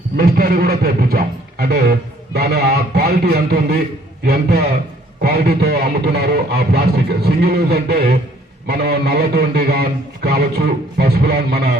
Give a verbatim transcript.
Mystery కూడా తెప్పించాం. అంటే దాని ఆ క్వాలిటీ ఎంత ఉంది, ఎంత క్వాలిటీతో అమ్ముతున్నారు ఆ ప్లాస్టిక్. సింగిల్ యూజ్ అంటే మనం నల్లతోండి కావచ్చు, పసుపులా మన